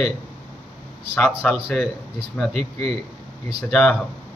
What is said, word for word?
सात साल से जिसमें अधिक की सजा